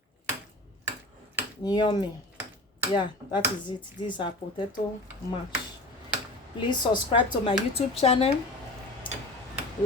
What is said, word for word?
Yummy. Yeah, that is it. This is our potato mash. Please subscribe to my YouTube channel.